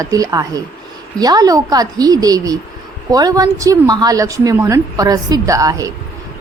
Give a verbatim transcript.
आहे. या लोकात ही देवी कोळवनची महालक्ष्मी म्हणून प्रसिद्ध आहे.